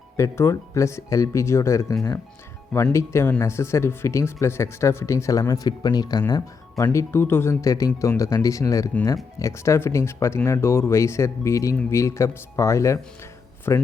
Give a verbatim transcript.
Petrol plus எல்பிஜியோடு இருக்குங்க. வண்டிக்கு தேவையான necessary fittings plus extra fittings எல்லாமே ஃபிட் பண்ணியிருக்காங்க. வண்டி டூ தௌசண்ட் தேர்ட்டின்க்கு தகுந்த கண்டிஷனில் இருக்குங்க. எக்ஸ்ட்ரா ஃபிட்டிங்ஸ் பார்த்திங்கன்னா door, visor, feeding, wheel cup, spoiler, front